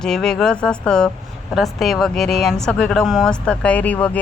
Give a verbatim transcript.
जे वेगळंच असतं रस्ते वगैरे आणि सगळीकडं मस्त कैरी वगैरे